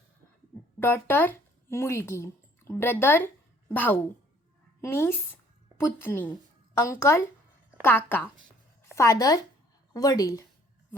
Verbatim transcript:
Daughter मुलगी, brother भाऊ, नीस पुतणी, अंकल काका, फादर वडील.